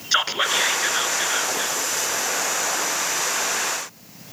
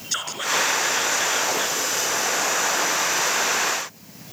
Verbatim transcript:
Top level.